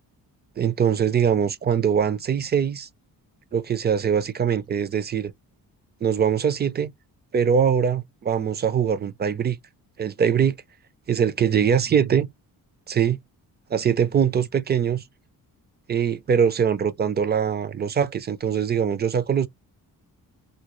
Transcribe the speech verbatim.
Entonces, digamos, cuando van seis seis, lo que se hace básicamente es decir, nos vamos a siete, pero ahora vamos a jugar un tie break. El tie break es el que llegue a siete, ¿sí? A siete puntos pequeños, eh, pero se van rotando la, los saques. Entonces, digamos, yo saco los